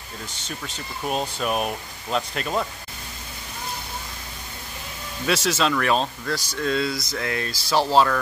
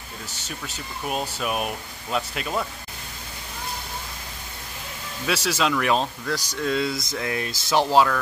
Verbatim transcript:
It is super, super cool, so let's take a look. This is unreal. This is a saltwater